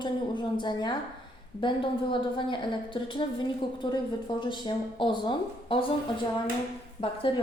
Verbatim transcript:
urządzenia będą wyładowania elektryczne, w wyniku których wytworzy się ozon, ozon o działaniu bakterii